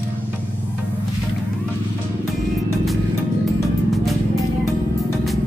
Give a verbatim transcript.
(no speech)